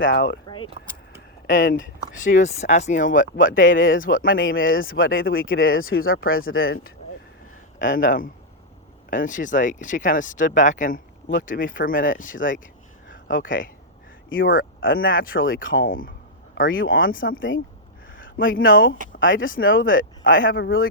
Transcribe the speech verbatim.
checked out. Right. And she was asking him what, what day it is, what my name is, what day of the week it is, who's our president. Right. And um, and she's like, she kind of stood back and looked at me for a minute. She's like, okay, you are unnaturally calm. Are you on something? I'm like, no, I just know that I have a really